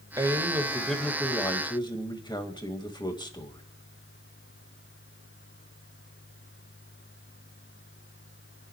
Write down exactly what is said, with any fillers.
Any of the biblical writers in recounting the flood story.